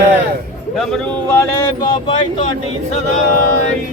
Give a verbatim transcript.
ਡਮਰੂ ਵਾਲੇ ਬਾਬਾ ਜੀ ਤੁਹਾਡੀ ਸਦਾ